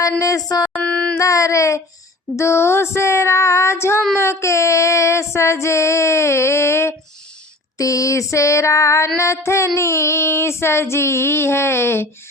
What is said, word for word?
सुंदर दूसरा झुमके सजे, तीसरा नथनी सजी है